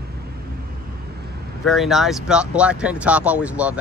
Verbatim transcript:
Very nice. Black painted top, always love that.